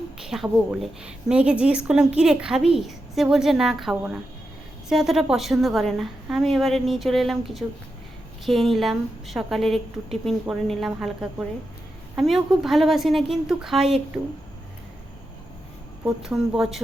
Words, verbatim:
খাবো বলে। মেয়েকে জিজ্ঞেস করলাম কী রে খাবি, সে বলছে না খাবো না, সে অতটা পছন্দ করে না। আমি এবারে নিয়ে চলে এলাম, কিছু খেয়ে নিলাম, সকালের একটু টিফিন করে নিলাম হালকা করে। আমিও খুব ভালোবাসি না কিন্তু খাই একটু। প্রথম বছর